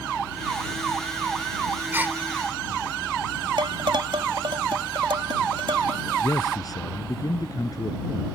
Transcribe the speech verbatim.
Yes, he said, I begin to come to a point